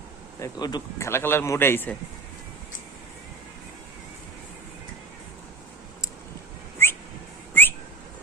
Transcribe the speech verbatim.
একটু খেলা খেলার মুডে আইছে।